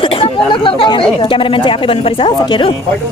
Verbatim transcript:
Cameraman चाहिँ आफै बन्नुपर्छ साथीहरू।